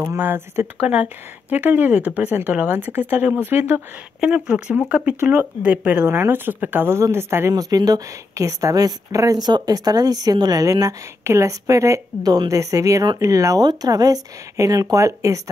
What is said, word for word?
más de este tu canal, ya que el día de hoy te presento el avance que estaremos viendo en el próximo capítulo de Perdona nuestros pecados, donde estaremos viendo que esta vez Renzo estará diciéndole a Elena que la espere donde se vieron la otra vez, en el cual está